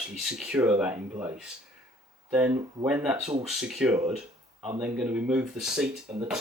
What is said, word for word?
actually secure that in place. Then when that's all secured, I'm then going to remove the seat and the